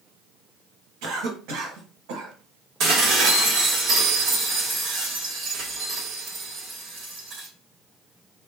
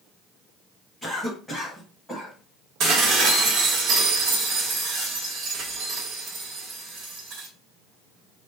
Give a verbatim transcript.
(no speech)